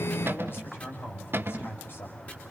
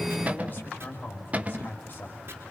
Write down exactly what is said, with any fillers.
Let's return home. It's time for supper.